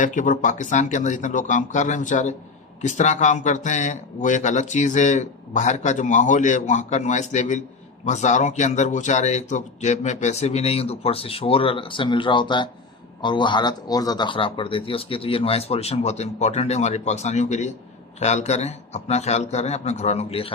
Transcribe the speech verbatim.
के ऊपर पाकिस्तान के अंदर जितने लोग काम कर रहे हैं बेचारे किस तरह काम करते हैं वो एक अलग चीज़ है। बाहर का जो माहौल है वहाँ का नॉइस लेवल, बाज़ारों के अंदर वो बेचारे एक तो जेब में पैसे भी नहीं, ऊपर से शोर से मिल रहा होता है और वो हालत और ज़्यादा ख़राब कर देती है उसकी। तो ये नॉइस पॉल्यूशन बहुत इंपॉर्टेंट है हमारे पाकिस्तानियों के लिए। ख्याल करें, अपना ख्याल करें, अपने घर वालों के लिए।